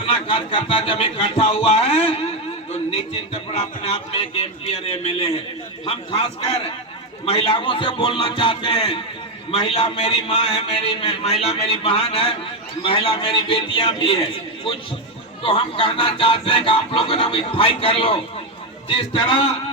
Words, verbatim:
कार्यकर्ता जब इकट्ठा हुआ है तो निश्चित पर अपने आप में एक एमपी और एमएलए है। हम खासकर महिलाओं से बोलना चाहते हैं, महिला मेरी माँ है, मेरी महिला मेरी बहन है, महिला मेरी बेटियां भी है। कुछ तो हम कहना चाहते हैं कि आप लोगों ने मिठाई कर लो। जिस तरह